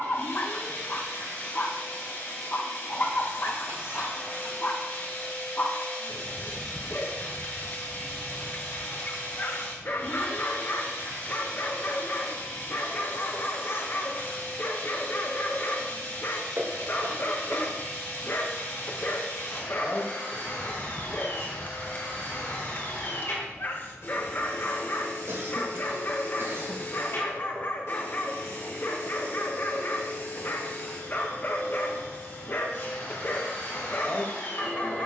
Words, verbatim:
Out.